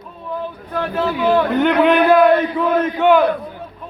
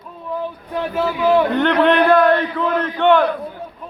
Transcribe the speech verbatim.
اللي بغينا يكون يكون